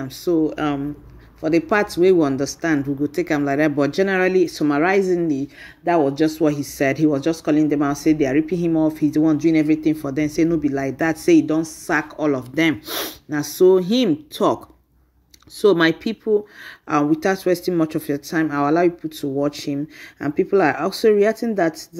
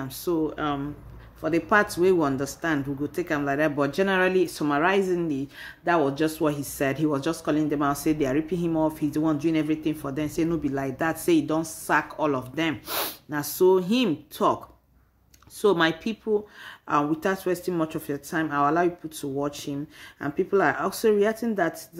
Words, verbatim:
So um for the parts we will understand, we will take them like that. But generally, summarizingly, that was just what he said. He was just calling them out, say they are ripping him off. He's the one doing everything for them. Say no be like that. Say he don't sack all of them. Now so him talk. So my people, uh, without wasting much of your time, I'll allow people to watch him. And people are also reacting that